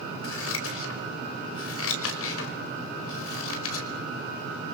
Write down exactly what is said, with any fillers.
(no speech)